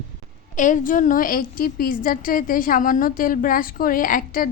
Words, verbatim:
এর জন্য একটি পিৎজা ট্রেতে সামান্য তেল ব্রাশ করে একটা